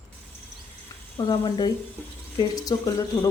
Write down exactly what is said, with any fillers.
बघा मंडळी, पेस्ट जो कलर थोडं